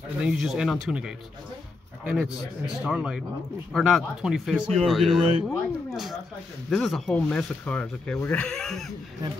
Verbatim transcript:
and then you just end on tuna gates. And it's in Starlight, or not twenty-fifth. You are getting right. This is a whole mess of cars. Okay, we're gonna.